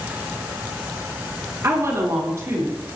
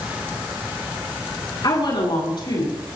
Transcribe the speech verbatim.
I went along too.